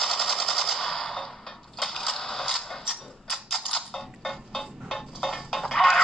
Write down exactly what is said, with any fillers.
(no speech)